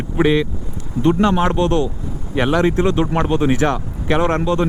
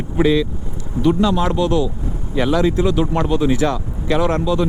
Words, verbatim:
ಬಿಡಿ ದುಡ್ಡನ್ನ ಮಾಡ್ಬೋದು, ಎಲ್ಲ ರೀತಿಯಲ್ಲೂ ದುಡ್ಡು ಮಾಡ್ಬೋದು. ನಿಜ ಕೆಲವ್ರು ಅನ್ಬೋದು